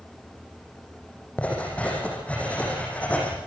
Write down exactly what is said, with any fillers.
(no speech)